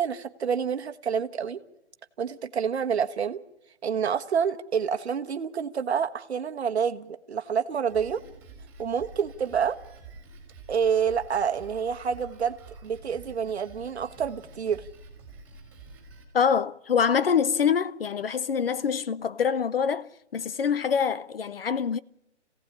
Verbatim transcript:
انا خدت بالي منها في كلامك قوي وانت بتتكلمي عن الافلام، ان اصلا الافلام دي ممكن تبقى احيانا علاج لحالات مرضية، وممكن تبقى إيه لا ان هي حاجة بجد بتأذي بني ادمين اكتر بكتير. اه، هو عامة السينما يعني بحس ان الناس مش مقدرة الموضوع ده، بس السينما حاجة يعني عامل مهم